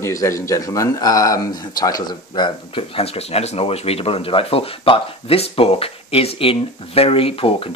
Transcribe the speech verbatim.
news, ladies and gentlemen. Um, titles of uh, Hans Christian Andersen, always readable and delightful, but this book is in very poor condition.